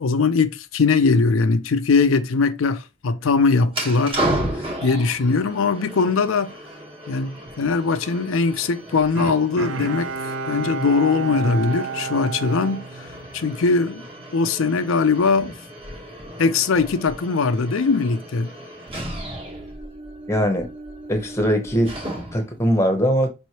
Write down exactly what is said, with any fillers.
O zaman ilk kine geliyor. Yani Türkiye'ye getirmekle hata mı yaptılar diye düşünüyorum. Ama bir konuda da yani Fenerbahçe'nin en yüksek puanını aldı demek bence doğru olmayabilir şu açıdan. Çünkü o sene galiba ekstra iki takım vardı değil mi ligde? Yani ekstra iki takım vardı ama